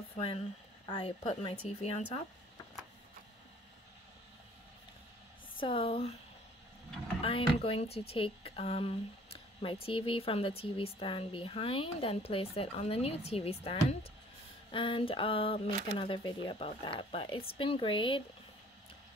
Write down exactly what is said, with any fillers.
when I put my T V on top. So I'm going to take um, my T V from the T V stand behind and place it on the new T V stand, and I'll make another video about that. But it's been great.